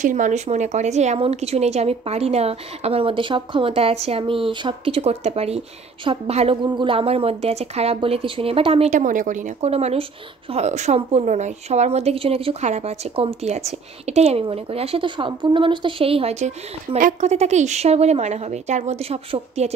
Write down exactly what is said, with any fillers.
মানুষ মনে করে যে এমন কিছু নেই যে আমি পারি না, আমার মধ্যে সব ক্ষমতা আছে, আমি সব কিছু করতে পারি, সব ভালো গুণগুলো আমার মধ্যে আছে, খারাপ বলে কিছু নেই। বাট আমি এটা মনে করি না, কোনো মানুষ সম্পূর্ণ নয়, সবার মধ্যে কিছু না কিছু খারাপ আছে, কমতি আছে, এটাই আমি মনে করি। আসলে তো সম্পূর্ণ মানুষ তো সেই হয় যে এক কথায় তাকে ঈশ্বর বলে মানা হবে, যার মধ্যে সব শক্তি আছে,